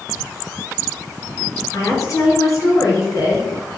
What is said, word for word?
I have to tell you my story, he said.